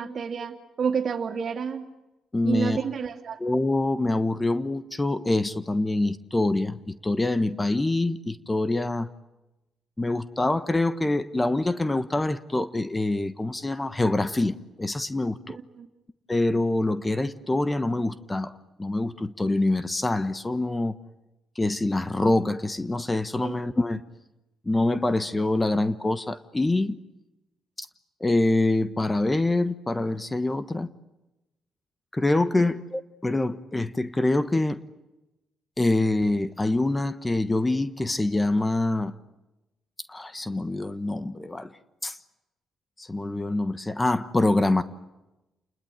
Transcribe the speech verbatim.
materia como que te aburriera y no Me te interesara. aburrió me aburrió mucho eso también, historia, historia de mi país, historia me gustaba, creo que la única que me gustaba era histo eh eh, ¿cómo se llama? Geografía, esa sí me gustó, Ujú. pero lo que era historia no me gustaba, no me gustó historia universal, eso no, que si las rocas, que si no sé, eso no me no me no me pareció la gran cosa. Y, eh, para ver para ver si hay otra. Creo que, perdón, este, creo que, eh, hay una que yo vi que se llama, ay, se me olvidó el nombre, vale. Se me olvidó el nombre, se ah, Programa.